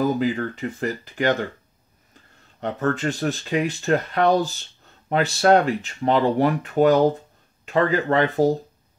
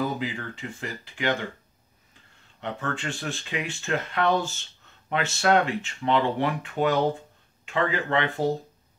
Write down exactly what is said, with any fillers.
millimeter to fit together. I purchased this case to house my Savage Model one twelve target rifle